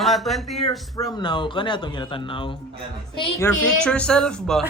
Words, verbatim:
Mga twenty years from now, kanya itong hinatanaw. Hey, your future self ba?